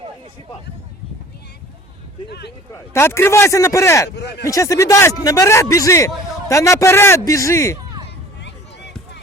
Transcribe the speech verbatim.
Та відкривайся наперед! Він зараз тобі дасть! Наперед біжи! Та наперед біжи!